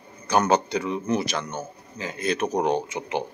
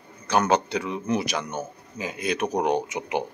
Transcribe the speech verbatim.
頑張ってるムーちゃんのね、ええところをちょっと